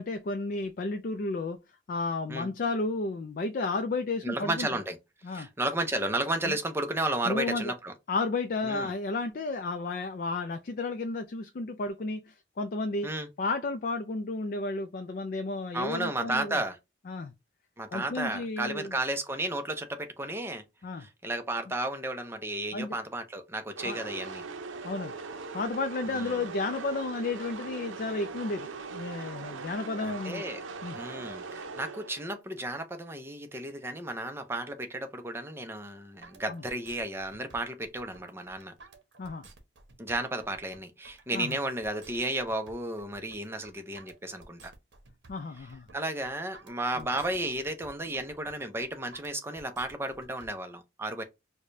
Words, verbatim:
అంటే కొన్ని పల్లెటూరుల్లో ఆహ్, హ్మ్. మంచాలు బయట ఆరు బయట యేసుకొని నులక పడుకుంటారు. మంచాలుంటాయి. ఆ! నులక మంచాలు, నులక మంచాలేసుకొని పడుకునేవాళ్ళం ఆరుబయట నులగమంచ చిన్నప్పుడు. ఆరు బయట హ్మ్. ఎలా అంటే ఆహ్, వ వ నక్షత్రాల కింద చూసుకుంటూ పడుకొని, కొంతమంది హ్మ్. పాటలు పాడుకుంటూ ఉండేవాళ్ళు. కొంతమందేమో ఏవో అవును. మా తాత, రకరకాలుగా ఆ! మా మంచి తాత మంచి కాలు మీద కాలేసుకొని, నోట్లో చుట్ట పెట్టుకొని, ఆ! ఇలాగ పాడతా ఉండేవాడనమాట. ఏయేయో అంటే పాత పాటలు. నాకొచ్చేయి ఆ! కాదు అయన్నీ. అవునండి. పాత పాటలంటే అందులో హ్మ్. జానపదం అనేటువంటిది చాలా ఎక్కువుండేది. ఆహ్, జానపదం అంటే హ్మ్. హ్మ్. నాకు చిన్నప్పుడు జానపదం అయ్యి ఇయ్యి తెలీదు గానీ, మా నాన్న పాటలు పెట్టేటప్పుడు కూడాను నేను హ్మ్. గద్దరయ్యి అయ్య అందరి పాటలు పెట్టేవాడనమాట మా నాన్న. ఆహా! జానపద పాటలయన్నీ. ఆహా! నేనినేవాడిని గాదు. తీయయ్య బాబు మరి ఏందసలకిది అని జెప్పేసనుకుంటా. ఆహాహాహా! అలాగా మా హ్మ్. బాబాయ్ ఏదైతే ఉందో ఇయన్నీ కూడాను మేము బయట మంచమేసుకొని ఇలా పాటలు పాడుకుంటా ఉండేవాళ్ళం ఆరుబయట.